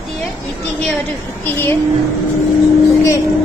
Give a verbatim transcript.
here, here, here, here. Okay.